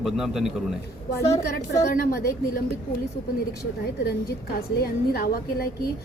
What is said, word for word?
बदनाम त्यांनी करू नये. वाल्मी कराड प्रकरणामध्ये एक निलंबित पोलीस उपनिरीक्षक आहेत रणजित कासले यांनी दावा केलाय की